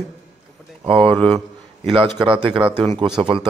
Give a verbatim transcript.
और इलाज कराते कराते उनको सफलता